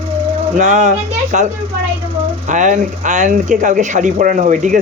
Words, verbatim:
না কাল আয়ান আয়ানকে কালকে শাড়ি পরানো হবে, ঠিক আছে?